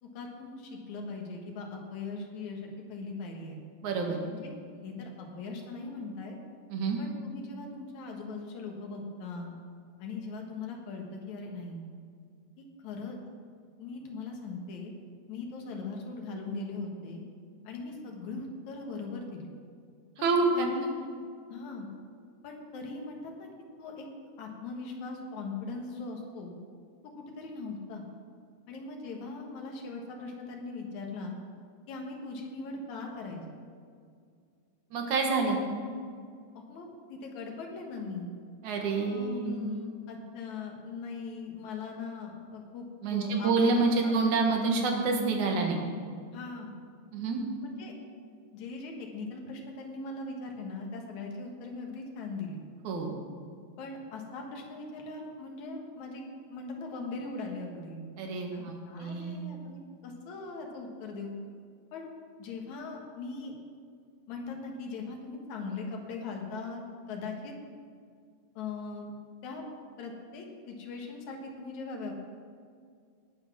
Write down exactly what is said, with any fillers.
चुकातून शिकलं पाहिजे किंवा अपयश ही यशाची पहिली पायरी आहे. बरोबर. म्हणजे हे तर अपयश तर नाही म्हणता येत, हं, हं. पण तुम्ही जेव्हा तुमच्या आजूबाजूचे लोकं बघता आणि जेव्हा तुम्हाला कळतं, की अरे नाही, की खरंच मी तुम्हाला सांगते, मी तो सलवार सूट घालून गेले होते आणि मी सगळी उत्तरं बरोबर दिली. पण हो का? तरी हां, पण तरीही म्हणतात ना, की तो एक आत्मविश्वास, कॉन्फिडन्स जो असतो, तो कुठेतरी नव्हता. आणि मग जेव्हा मला शेवटचा प्रश्न त्यांनी विचारला, की "आम्ही तुझी निवड का करायची?" मग काय झालं? अहो, मग तिथे गडबडले ना मी. अरे! अं, अच्छा, नाही मला ना अ, खूप अ, म्हणजे बोललं आवडतं म्हणजे मला तोंडामधून शब्दच निघाला नाही. हां, हं, म्हणजे जे, जे टेक्निकल प्रश्न त्यांनी मला विचारले ना, त्या सगळ्याची उत्तरे मी अगदी छान दिली. हो. पण असा प्रश्न विचारल्यावर म्हणजे माझी म्हणतात ना बंबेरी उडाली अगदी. अरे आता बापरे! काय आहे? आता मी कसं याचं उत्तर देऊ? पण जेव्हा मी म्हणतात ना, की जेव्हा तुम्ही चांगले कपडे घालता, कदाचित अ, त्या प्रत्येक सिच्युएशनसाठी तुम्ही जेव्हा व्यव